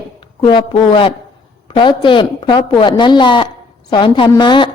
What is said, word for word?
กลัวปวดเพราะเจ็บเพราะปวดนั่นละสอนธรรมะ